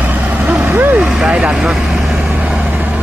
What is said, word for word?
Saya dan